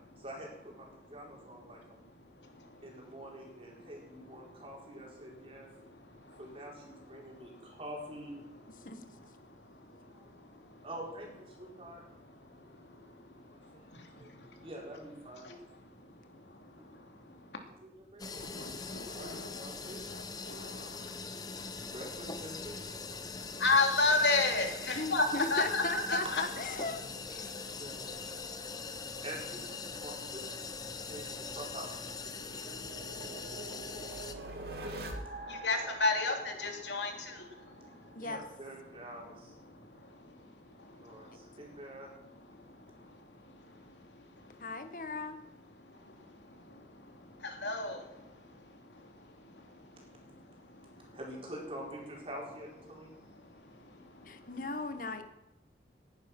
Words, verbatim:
So I had to put my pajamas on like in the morning, and hey, you want coffee? I said yes. So now she's bringing me coffee. Oh, thank you, sweetheart. Yeah, that'll be fine. I love it. You got somebody else that just joined too. Yes. Yes, Dallas. Hey there. Hi, Vera. Hello. Have you clicked on Victor's house yet, Tony? No, not